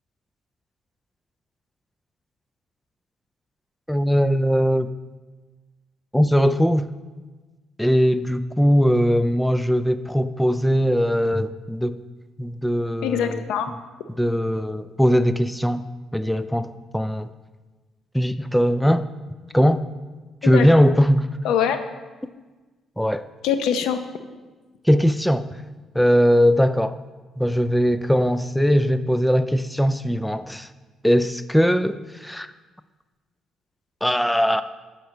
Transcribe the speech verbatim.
Euh, on se retrouve et du coup, euh, moi, je vais proposer euh, de, de, Exactement. de poser des questions et d'y répondre. Ton- tu dis- ton- hein? Comment? Tu veux bien ou D'accord. pas? Ouais. Ouais. Quelle question? Quelle question? Euh, d'accord. Bah, je vais commencer. Je vais poser la question suivante. Est-ce que... Ah,